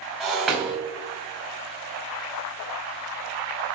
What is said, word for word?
(no speech)